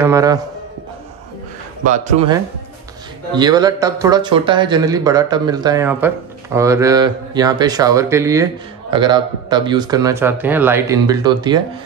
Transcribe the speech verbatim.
हमारा बाथरूम है। ये वाला टब थोड़ा छोटा है, जनरली बड़ा टब मिलता है यहाँ पर। और यहाँ पे शावर के लिए अगर आप टब यूज़ करना चाहते हैं, लाइट इनबिल्ट होती है।